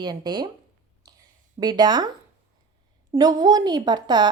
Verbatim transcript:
అంటే, బిడ్డ, నువ్వు నీ భర్త